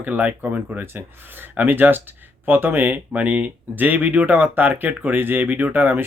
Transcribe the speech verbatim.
আমাকে like comment করেছে। আমি জাস্ট প্রথমে মানে যেই ভিডিওটা আমার টার্গেট করি, যে ভিডিওটার আমি